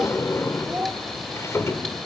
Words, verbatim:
(no speech)